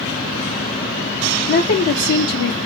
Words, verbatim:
Nothing that seemed to be